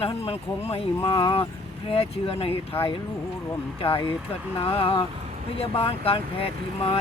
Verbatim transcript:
นั้นมันคงไม่มาแพร่เชื้อในไทยรู้ร่วมใจเถิดนาพยาบาลการแพทย์ที่มา